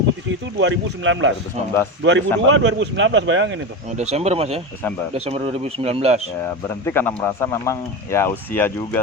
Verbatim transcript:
kompetisi itu dua ribu sembilan belas. dua ribu sembilan belas. dua ribu dua, dua ribu sembilan belas bayangin itu. Oh, Desember Mas ya? Desember. Desember dua ribu sembilan belas. Ya, berhenti karena merasa memang ya usia juga